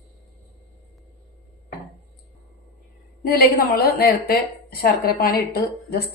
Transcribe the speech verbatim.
ഇതിലേക്ക് നമ്മൾ നേരത്തെ ശർക്കര പാനി ഇട്ട് ജസ്റ്റ്